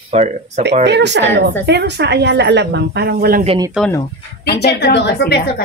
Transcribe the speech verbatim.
Par, sa par pero, sa, ano, sa, pero sa Ayala Alabang, parang walang ganito, no? Teacher ka doon, professor ka